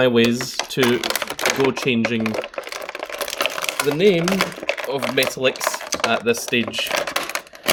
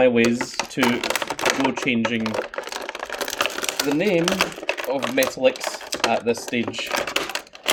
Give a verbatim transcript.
ways to go changing the name of Metalix at this stage.